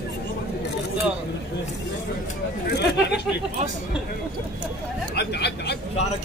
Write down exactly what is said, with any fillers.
عدي عدي عدي